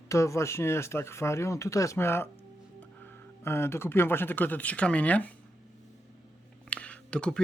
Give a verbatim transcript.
To właśnie jest akwarium. Tutaj jest moja... Dokupiłem właśnie tylko te trzy kamienie. Dokupiłem